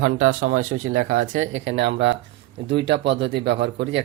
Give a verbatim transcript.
ঘন্টা সময়সূচি লেখা আছে। এখানে আমরা দুইটা পদ্ধতি ব্যবহার করি।